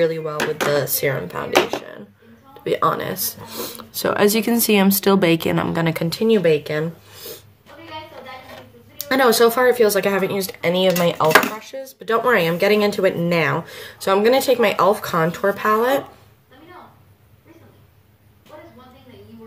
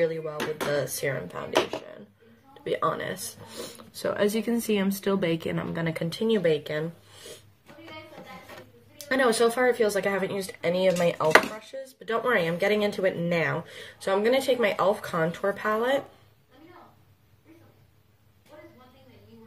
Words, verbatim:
really well with the serum foundation, to be honest. So as you can see, I'm still baking. I'm gonna continue baking. I know, so far it feels like I haven't used any of my e l f brushes, but don't worry, I'm getting into it now. So I'm gonna take my e l f contour palette.